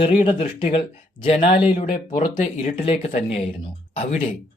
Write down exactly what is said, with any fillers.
ചെറിയുടെ ദൃഷ്ടികൾ ജനാലയിലൂടെ പുറത്തെ ഇരുട്ടിലേക്ക് തന്നെയായിരുന്നു. അവിടെ